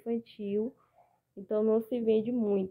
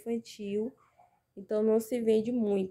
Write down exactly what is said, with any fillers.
infantil, então não se vende muito.